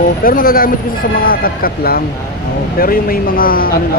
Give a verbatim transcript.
Pero nagagamit ko sa mga cut-cut lang. Oh, pero yung may mga ano,